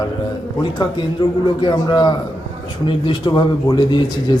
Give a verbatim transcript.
আর পরীক্ষা কেন্দ্রগুলোকে আমরা সুনির্দিষ্টভাবে বলে দিয়েছি যে